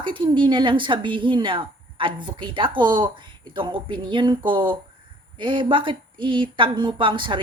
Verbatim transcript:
Bakit hindi na lang sabihin na advocate ako, itong opinion ko, eh bakit itag mo pa ang sarili